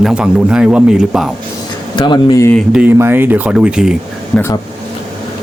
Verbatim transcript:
ทางฝั่งนู้นให้ว่ามีหรือเปล่าถ้ามันมีดีไหมเดี๋ยวขอดูอีกทีนะครับ